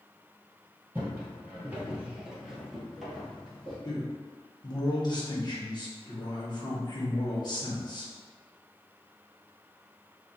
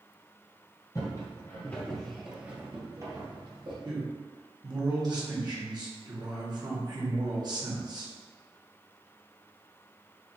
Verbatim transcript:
Moral distinctions derive from a moral sense.